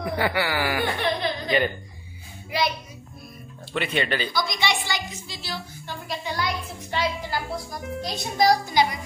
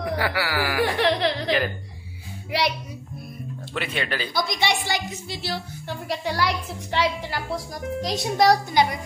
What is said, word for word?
Get it? Right. Put it here, dali. Hope you guys like this video. Don't forget to like, subscribe, turn on post notification bell to never